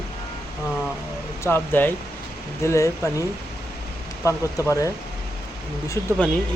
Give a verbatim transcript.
চাপ দেয়, দিলে পানি পান করতে পারে। বিশুদ্ধ পানি